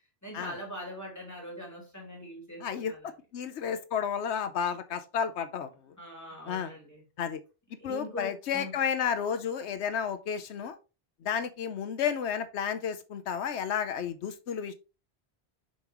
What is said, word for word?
నేను ఆ! చాలా బాధపడ్డాను ఆ రోజు అనవసరంగా హీల్స్ అయ్యో! ఏసుకున్నానని. హీల్స్ వేసుకోవడం వల్ల ఆ బాధ కష్టాలు పడ్డావు నువ్వు. ఆ! ఆ! అవునండి. అది. ఇప్పుడు ఇంకో ఆ! ప్రత్యేకమైన రోజు ఏదైనా ఒకేషను, దానికి ముందే నువ్వేమైనా ప్లాన్ చేసుకుంటావా? ఎలాగ ఈ దుస్తులు విష్